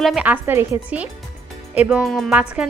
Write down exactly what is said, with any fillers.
আমি আস্তে রেখেছি এবং মাঝখান